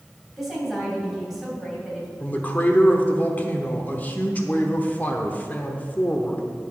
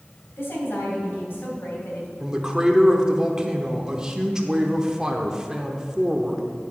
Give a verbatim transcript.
This anxiety became so great that it... From the crater of the volcano, a huge wave of fire fanned forward